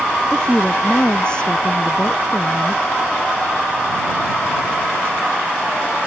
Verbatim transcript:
If you don't mind stepping the boat for a minute.